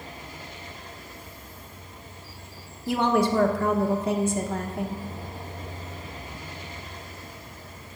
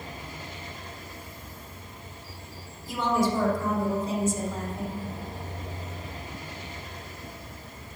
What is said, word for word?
You always were a proud little thing, said laughing.